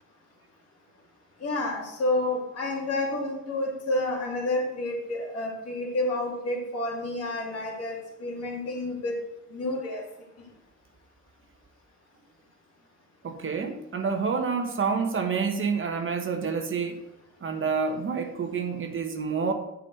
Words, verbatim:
Yeah, so I enjoy cooking too. It's uh, another creative, uh, creative outlet for me. I like experimenting with new recipe. Okay, and the whole not sounds amazing and I'm also jealousy and uh, why cooking it is more